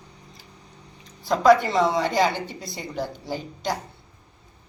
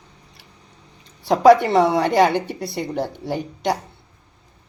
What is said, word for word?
சப்பாத்தி மாவு மாதிரி அழுத்தி பிசையக்கூடாது, லைட்டாக